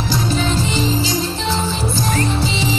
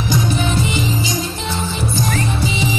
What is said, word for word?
(no speech)